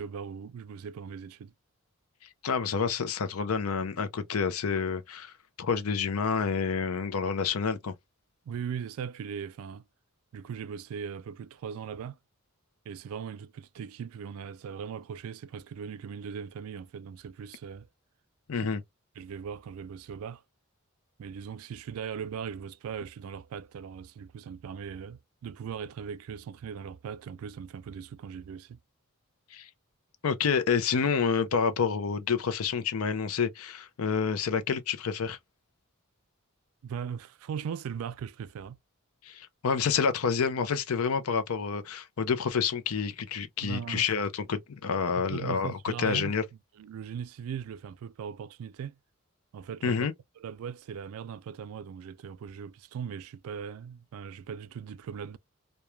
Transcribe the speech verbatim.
au bar où, où je bossais pendant mes études. Ah, bah ça va, ça, ça te redonne un, un côté assez euh, proche des humains et euh, dans le relationnel, quoi. Oui, oui, c'est ça. Puis les, enfin, du coup, j'ai bossé un peu plus de trois ans là-bas. Et c'est vraiment une toute petite équipe. Et on a, ça a vraiment accroché. C'est presque devenu comme une deuxième famille, en fait. Donc c'est plus euh, Mhm. que je vais voir quand je vais bosser au bar. Mais disons que si je suis derrière le bar et que je bosse pas, je suis dans leurs pattes. Alors euh, du coup, ça me permet euh, de pouvoir être avec eux, s'entraîner dans leurs pattes. Et en plus, ça me fait un peu des sous quand j'y vais aussi. Ok, et sinon, euh, par rapport aux deux professions que tu m'as énoncées, euh, c'est laquelle que tu préfères? Bah, franchement, c'est le bar que je préfère, hein. Ouais, mais ça, c'est la troisième. En fait, c'était vraiment par rapport euh, aux deux professions qui, qui, tu- qui Ben, touchaient à ton côté, à, pour pour à- faire au super côté rapide, ingénieur. le génie civil, je le fais un peu par opportunité. En fait, la boîte, Mhm. la boîte, c'est la mère d'un pote à moi, donc j'ai été embauché au piston, mais je suis pas, enfin, j'ai pas du tout de diplôme là-dedans.